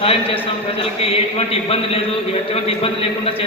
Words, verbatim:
సహాయం చేస్తాం. ప్రజలకి ఎటువంటి ఇబ్బంది లేదు, ఎటువంటి ఇబ్బంది లేకుండా